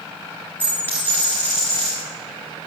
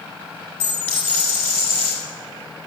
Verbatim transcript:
(no speech)